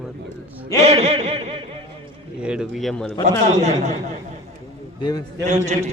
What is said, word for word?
ఏడు బియ్యం